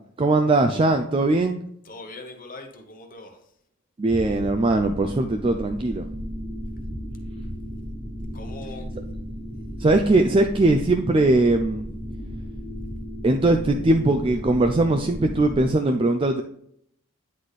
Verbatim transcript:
¿Cómo andás, Jan? ¿Todo bien? Todo bien, Nicolás, ¿y tú cómo te va? Bien, hermano, por suerte todo tranquilo. ¿Cómo? ¿Sabés que, ¿Sabés que siempre, en todo este tiempo que conversamos, siempre estuve pensando en preguntarte